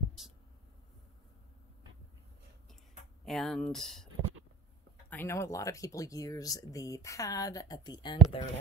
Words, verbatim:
And I know a lot of people use the pad at the end there